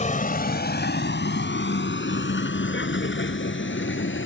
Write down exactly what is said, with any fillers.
(no speech)